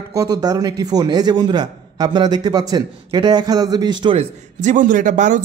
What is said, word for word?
কত দারুণ একটি ফোন। এই যে বন্ধুরা আপনারা দেখতে পাচ্ছেন এটা এক হাজার জিবি স্টোরেজ। জি বন্ধুরা এটা বারো